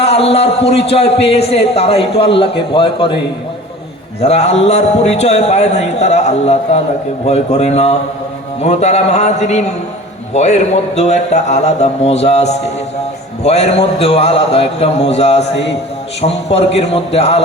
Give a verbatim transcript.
আল্লাহর পরিচয় পেয়েছে তারাই তো আল্লাহকে ভয় করে, যারা আল্লাহর পরিচয় পায় নাই তারা আল্লাহ তাআলাকে ভয় করে না। মুহতারাম হাজিরিন, ভয়ের মধ্যেও একটা আলাদা মজা আছে, ভয়ের মধ্যেও আলাদা একটা মজা আছে, সম্পর্কের মধ্যে আলাদা